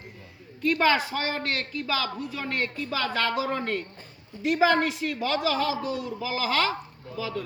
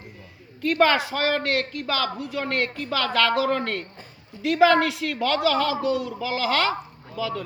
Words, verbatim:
কিবা শয়নে কিবা ভোজনে কিবা জাগরণে দিবানিশি ভজহ গৌর বলহ বদলে।